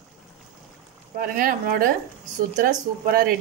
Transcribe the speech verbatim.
பாருங்கள், நம்மளோட சுத்தரா சூப்பராக ரெடி